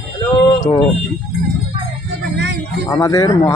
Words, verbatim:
তো আমাদের